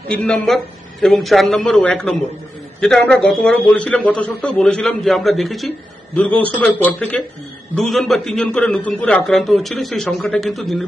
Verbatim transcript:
তিন নম্বর এবং চার নম্বর ও এক নম্বর, যেটা আমরা গতবারও বলেছিলাম, গত সপ্তাহে বলেছিলাম যে আমরা দেখেছি দুর্গা উৎসবের পর থেকে দুজন বা তিনজন করে নতুন করে আক্রান্ত হচ্ছিল, সেই সংখ্যাটা কিন্তু দিনের